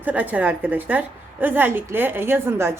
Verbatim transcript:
açar arkadaşlar. Özellikle yazında